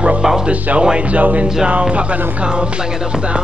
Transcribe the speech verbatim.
Repost the show, ain't joking, Jones. Poppin' them cones, slinging them stones.